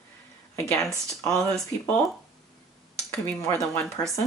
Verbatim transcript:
against all those people. Could be more than one person.